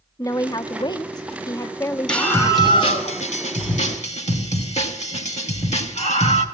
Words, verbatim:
Knowing how to wait, he had fairly fast experience.